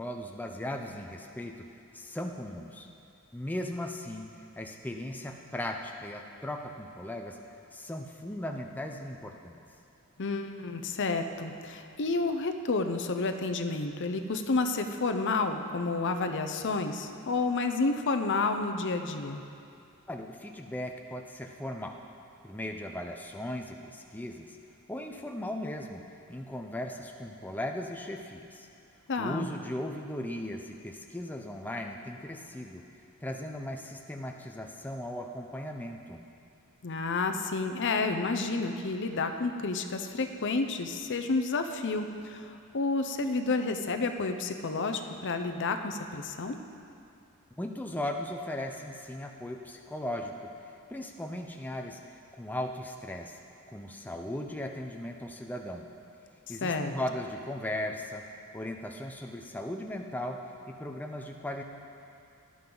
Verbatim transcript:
protocolos baseados em respeito são comuns. Mesmo assim, a experiência prática e a troca com colegas são fundamentais e importantes. Hum, certo. E o retorno sobre o atendimento, ele costuma ser formal, como avaliações, ou mais informal no dia a dia? Olha, o feedback pode ser formal, por meio de avaliações e pesquisas, ou informal mesmo, em conversas com colegas e chefias. Tá. O uso de ouvidorias e pesquisas online tem crescido, trazendo mais sistematização ao acompanhamento. Ah, sim. É, imagino que lidar com críticas frequentes seja um desafio. O servidor recebe apoio psicológico para lidar com essa pressão? Muitos órgãos oferecem sim apoio psicológico, principalmente em áreas com alto estresse, como saúde e atendimento ao cidadão. Existem certo. rodas de conversa, orientações sobre saúde mental e programas de quali-